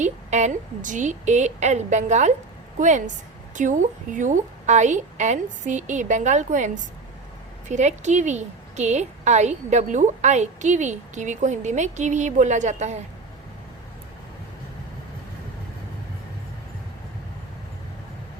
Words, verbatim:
N G A L Bengal Queens, Q U I N C E Bengal Queens। फिर है kiwi, K I W I kiwi, kiwi को हिंदी में kiwi ही बोला जाता है।